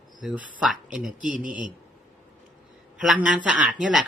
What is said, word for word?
หรือ Fast Energy นี่เองพลังงานสะอาดนี่แหละ